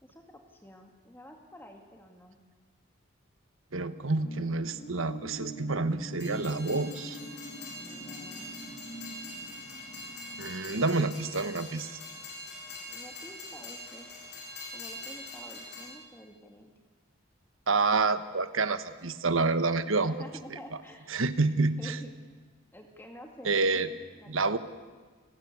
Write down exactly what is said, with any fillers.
Es otra opción. O sea, vas por ahí, pero no. Pero ¿cómo que no es la...? Pues es que para mí sería la voz. Mm, dame una pista, dame una pista. Una pista es que, como lo que yo estaba diciendo, pero diferente. Ah, bacana esa pista, la verdad, me ayuda mucho. Es que no sé. Eh, la voz